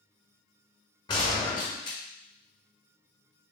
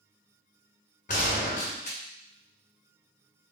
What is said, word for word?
(no speech)